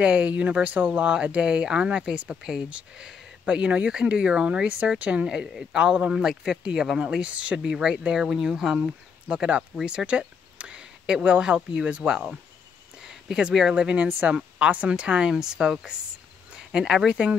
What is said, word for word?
day, Universal Law a Day, on my Facebook page. But, you know, you can do your own research, and it, it, all of them, like fifty of them at least, should be right there when you um, look it up, research it. It will help you as well. Because we are living in some awesome times, folks. And everything